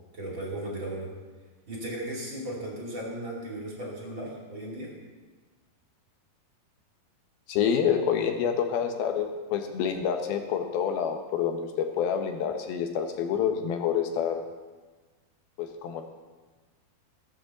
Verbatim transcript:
que no puede confundir a uno. ¿Y usted cree que es importante usar un antivirus para un celular hoy en día? Sí, hoy en día toca estar, pues blindarse por todo lado, por donde usted pueda blindarse y estar seguro, es mejor estar, pues como